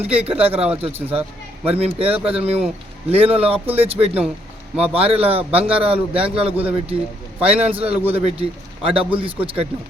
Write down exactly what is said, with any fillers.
అందుకే ఇక్కడ దాకా రావాల్సి వచ్చింది సార్. మరి మేము పేద ప్రజలు, మేము లేని వాళ్ళం అప్పులు తెచ్చిపెట్టినాము. మా భార్యల బంగారాలు బ్యాంకులలో కూదబెట్టి, ఫైనాన్స్లలో కూదబెట్టి ఆ డబ్బులు తీసుకొచ్చి కట్టినాం.